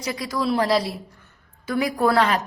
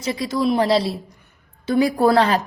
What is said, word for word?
चकित होऊन म्हणाली, तुम्ही कोण आहात?